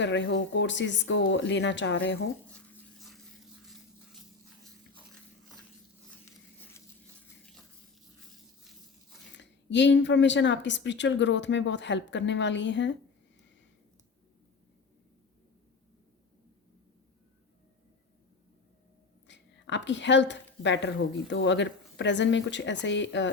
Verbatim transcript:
कर रहे हो, कोर्सेज को लेना चाह रहे हो। ये इन्फॉर्मेशन आपकी स्पिरिचुअल ग्रोथ में बहुत हेल्प करने वाली है। आपकी हेल्थ बेटर होगी। तो अगर प्रेजेंट में कुछ ऐसे